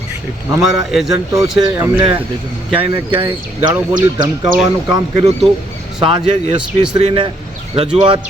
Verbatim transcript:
અમારા એજન્ટો છે એમને ક્યાંય ને ક્યાંય ગાળો બોલી ધમકાવવાનું કામ કર્યું હતું. સાંજે એસપી શ્રીને રજૂઆત